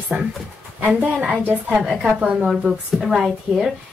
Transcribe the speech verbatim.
And then I just have a couple more books right here.